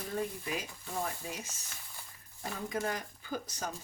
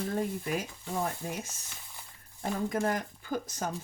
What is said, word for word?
leave it like this, and I'm going to put some